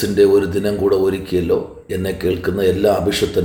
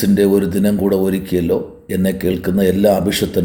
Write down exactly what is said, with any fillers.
ത്തിൻ്റെ ഒരു ദിനം കൂടെ ഒരുക്കിയല്ലോ. എന്നെ കേൾക്കുന്ന എല്ലാ അഭിഷക്തന്മാരും